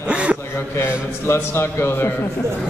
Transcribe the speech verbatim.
I was like, okay, let's let's not go there.